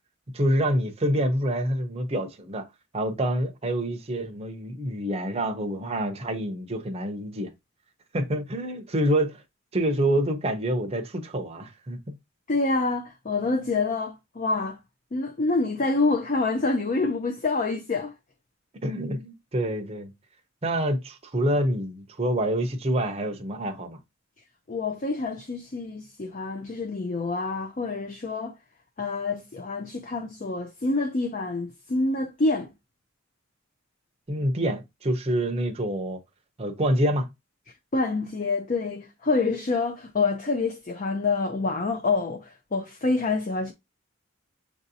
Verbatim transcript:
就是让你分辨不出来它是什么表情的。然后当还有一些什么语语言上和文化上的差异，你就很难理解。所以说这个时候都感觉我在出丑啊。对呀，我都觉得哇，那那你在跟我开玩笑，你为什么不笑一笑？对对，那除除了你除了玩游戏之外，还有什么爱好吗？我非常去喜喜欢就是旅游啊，或者是说呃喜欢去探索新的地方、新的店。进店就是那种呃逛街嘛。逛街，对，或者说我特别喜欢的玩偶，我非常喜欢